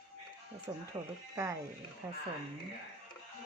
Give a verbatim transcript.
ผสมถั่วลูกไก่ผสม